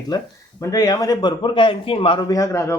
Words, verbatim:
म्हणजे यामध्ये भरपूर काय आणखी मारोबिहाग राघव